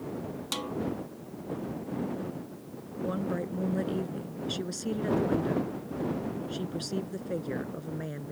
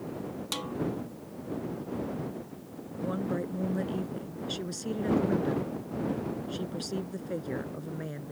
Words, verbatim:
One bright moonlit evening, she was seated at the window. She perceived the figure of a man